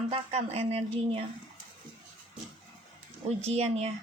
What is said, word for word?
berantakan energinya. Ujian ya.